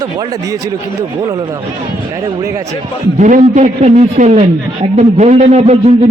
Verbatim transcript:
তো বলটা দিয়েছিল কিন্তু গোল হলো না, ডাইরেক্ট উড়ে গেছে। দুরন্ত একটা মিস করলেন, একদম গোল্ডেন অপরচুনিটি।